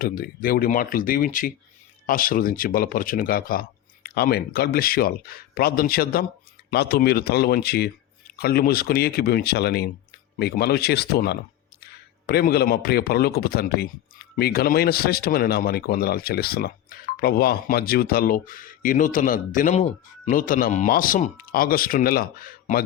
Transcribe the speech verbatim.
ఉంటుంది. దేవుడి మాటలు దీవించి ఆశీర్వదించి బలపరచును గాక. ఆమేన్. God bless you all. ప్రార్థన చేద్దాం. నాతో మీరు తలలు వంచి కళ్ళు మూసుకొని ఏకీభవించాలని మీకు మనవి చేస్తూ ఉన్నాను. ప్రేమగల మా ప్రియ పరలోకపు తండ్రి, మీ ఘనమైన శ్రేష్టమైన నామానికి వందనాలు చెల్లిస్తున్నాం. ప్రభువా, మా జీవితాల్లో ఈ నూతన దినము, నూతన మాసం, ఆగస్టు నెల మా